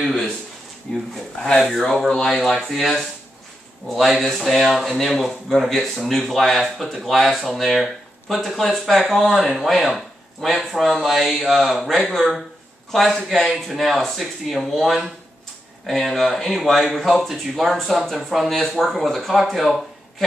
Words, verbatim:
do is you have your overlay like this. We'll lay this down, and then we're going to get some new glass, put the glass on there, put the clips back on, and wham! Went from a uh, regular classic game to now a sixty and one. And uh, anyway, we hope that you learned something from this working with a cocktail